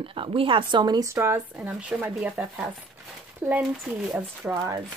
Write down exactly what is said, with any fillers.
uh, we have so many straws, and I'm sure my B F F has plenty of straws.